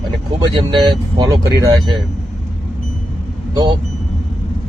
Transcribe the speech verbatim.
અને ખૂબ જ એમને ફોલો કરી રહ્યા છે. તો